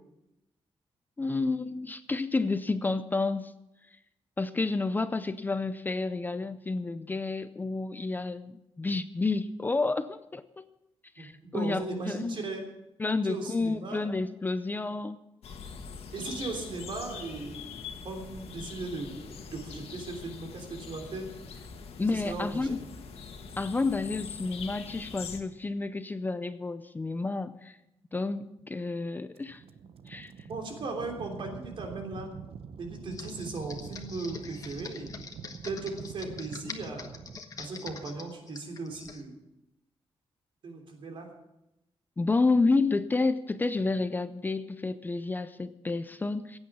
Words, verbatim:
Hmm, quel type de circonstances? Parce que je ne vois pas ce qui va me faire regarder un film de guerre où il y a biche, biche, oh, où il y Bon, a ça dépend. Si plein, tu es, plein tu de es au coups, plein cinéma, d'explosions. et si tu es au cinéma et on décide de, de projeter ce film, qu'est-ce que tu vas faire? Ce Mais sera avant, obligé. avant d'aller au cinéma, tu choisis le film que tu veux aller voir au cinéma. Donc, euh, Bon, tu peux avoir une compagnie qui t'amène là et qui te dit c'est son film préféré. Et peut-être pour faire plaisir à, à ce compagnon, tu décides aussi de, de le trouver là. bon, oui, peut-être, peut-être je vais regarder pour faire plaisir à cette personne.